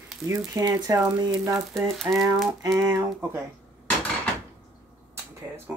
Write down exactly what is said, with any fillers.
You can't tell me nothing. Ow, ow. Okay. Okay, that's going